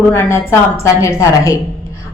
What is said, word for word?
आणण्याचा आमचा निर्धार आहे.